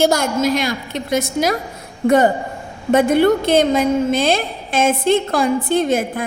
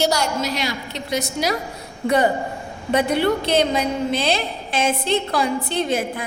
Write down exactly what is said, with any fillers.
के बाद में है आपके प्रश्न ग, बदलू के मन में ऐसी कौन सी व्यथा